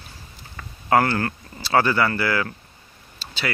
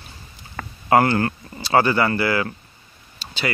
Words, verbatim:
adeden de